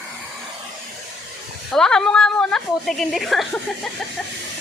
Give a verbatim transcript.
Hawakan mo nga muna, putik, hindi ko